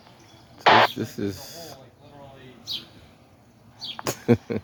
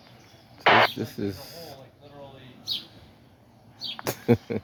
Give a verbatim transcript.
This, this is...